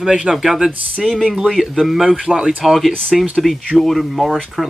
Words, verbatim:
Information I've gathered, seemingly the most likely target seems to be Jordan Morris, currently